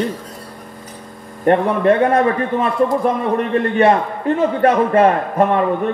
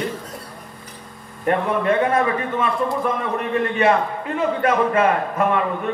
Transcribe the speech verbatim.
একজন বেগানা বেটি তোমার চকুর সামনে ঘুরে গেলে গিয়া ইনো পিতা খুঁটায় আমার বুঝুর্গ